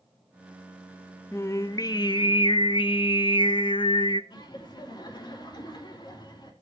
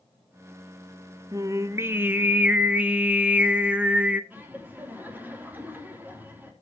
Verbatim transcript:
(no speech)